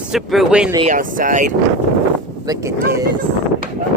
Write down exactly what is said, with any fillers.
Super windy outside. Look at this.